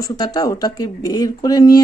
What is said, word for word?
সুতাটা ওটাকে বের করে নিয়ে